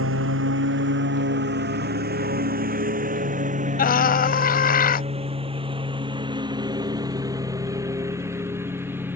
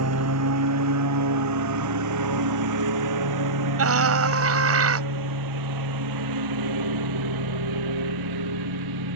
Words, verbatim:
Ah!